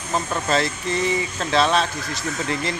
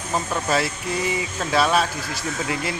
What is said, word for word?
memperbaiki kendala di sistem pendingin